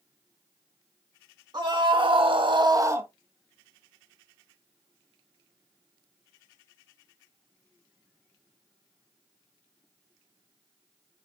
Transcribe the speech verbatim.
Oh!